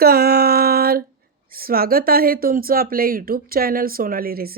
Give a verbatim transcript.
नमस्कार, स्वागत आहे तुमचं आपल्या यूट्यूब चॅनल सोनाली रेसिपी